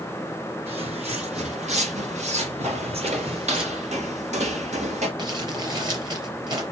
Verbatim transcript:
(no speech)